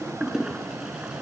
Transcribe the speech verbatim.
(no speech)